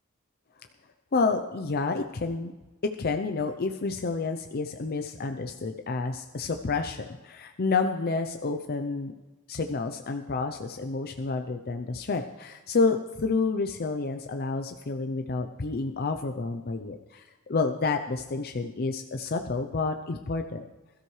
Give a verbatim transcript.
Well, yeah, it can. It can, you know, if resilience is misunderstood as a suppression. Numbness often signals unprocessed emotion rather than the strength. So, through resilience allows feeling without being overwhelmed by it. Well, that distinction is uh, subtle but important.